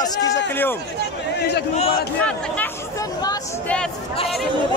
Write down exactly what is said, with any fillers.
كي جاك اليوم؟ كي جاك المباراة؟ احسن ماتش داز في التاريخ.